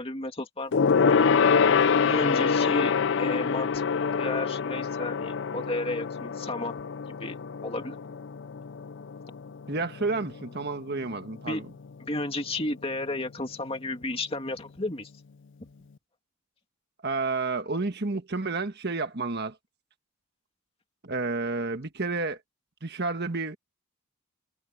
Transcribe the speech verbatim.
Böyle bir metot var mı? Önceki e, mantık değer neyse hani o değere yakın sama gibi olabilir. Bir daha söyler misin? Tam anlayamadım. Bir, bir önceki değere yakınsama gibi bir işlem yapabilir miyiz? Ee, onun için muhtemelen şey yapman lazım. Ee, bir kere dışarıda bir